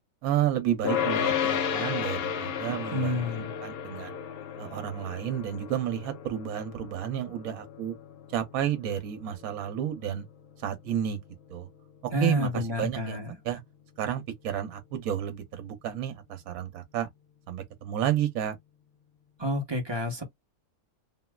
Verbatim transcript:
Eee, lebih baik melihat ke depan daripada Mmm. membandingkan dengan, eee, orang lain dan juga melihat perubahan-perubahan yang udah aku capai dari masa lalu dan saat ini gitu. Oke, Ah, makasih benar, banyak ya, Kak, Kak. ya. Sekarang pikiran aku jauh lebih terbuka nih atas saran Kakak. Sampai ketemu lagi, Kak. Oke, Kak, sep